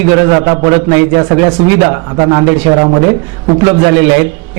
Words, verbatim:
गरज आता पडत नाही. ज्या सगळ्या सुविधा आता नांदेड शहरामध्ये उपलब्ध झालेल्या आहेत.